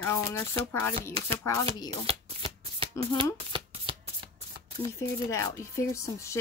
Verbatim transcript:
Oh, and they're so proud of you. So proud of you. Mm-hmm. You figured it out. You figured some shit